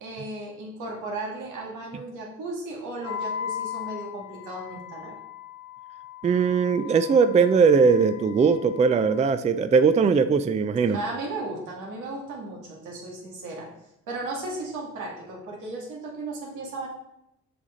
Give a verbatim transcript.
eh, incorporarle al baño un jacuzzi o los jacuzzi son medio complicados de instalar. Mm, eso depende de, de- de tu gusto, pues la verdad. Si te, te gustan los jacuzzi, me imagino. A mí me gustan, a mí me gustan mucho, te soy sincera, pero no sé si son prácticos porque yo siento que uno se empieza a